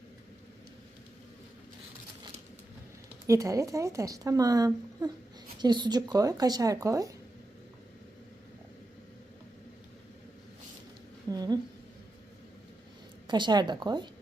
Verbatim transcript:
Yeter yeter yeter. Tamam. Şimdi sucuk koy. Kaşar koy. Hı. Kaşar da koy.